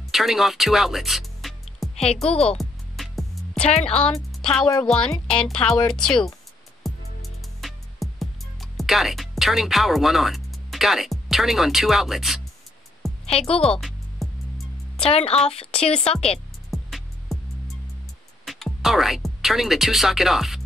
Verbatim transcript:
Turning off two outlets. Hey Google, turn on power one and power two. Got it. Turning power one on. Got it. Turning on two outlets. Hey Google, turn off two socket. Alright, turning the two socket off.